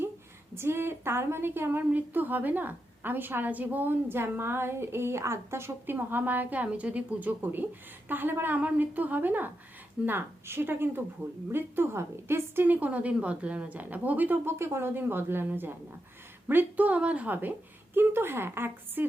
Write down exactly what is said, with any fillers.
যে তার মানে কি আমার মৃত্যু হবে না? আমি সারা জীবন মা এই আদ্যাশক্তি মহামায়াকে আমি যদি পুজো করি তাহলে পরে আমার মৃত্যু হবে না? না, সেটা কিন্তু ভুল। মৃত্যু হবে। ডেস্টিনি কোনোদিন বদলানো যায় না, ভবিতব্যকে কোনোদিন বদলানো যায় না। মৃত্যু আমার হবে, কিন্তু হ্যাঁ অ্যাক্সিডেন্ট